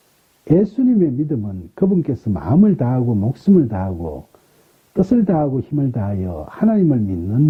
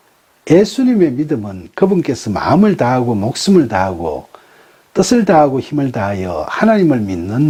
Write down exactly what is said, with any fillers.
예수님의 믿음은 그분께서 마음을 다하고 목숨을 다하고 뜻을 다하고 힘을 다하여 하나님을 믿는